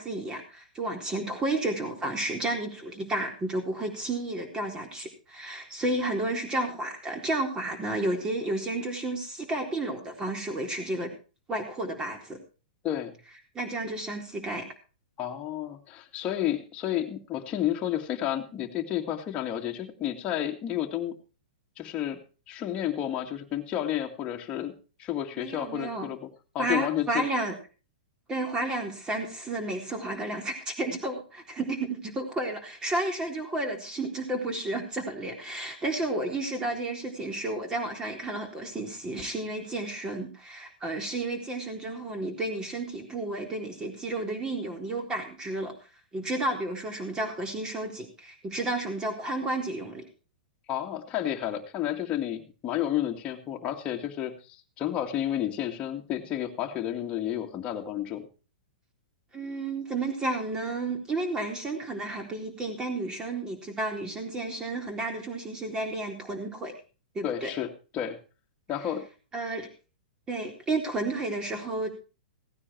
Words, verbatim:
子一样，就往前推着这种方式，这样你阻力大，你就不会轻易的掉下去。所以很多人是这样滑的，这样滑呢，有些有些人就是用膝盖并拢的方式维持这个外扩的八字，对，那这样就伤膝盖呀。哦，所以所以我听您说就非常，你对这一块非常了解，就是你在你有都就是训练过吗？就是跟教练或者是去过学校或者俱乐部？哦，就完全滑两，对，滑两三次，每次滑个两三天就就会了，摔一摔就会了。其实你真的不需要教练。但是我意识到这件事情是我在网上也看了很多信息，是因为健身。呃，是因为健身之后，你对你身体部位、对哪些肌肉的运用，你有感知了。你知道，比如说什么叫核心收紧，你知道什么叫髋关节用力。哦，太厉害了！看来就是你蛮有运动天赋，而且就是正好是因为你健身，对这个滑雪的运动也有很大的帮助。嗯，怎么讲呢？因为男生可能还不一定，但女生你知道，女生健身很大的重心是在练臀腿，对不对？对，是，对。然后，呃。对，练臀腿的时候，